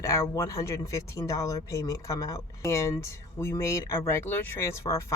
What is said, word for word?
our one hundred fifteen dollar payment come out. And we made a regular transfer of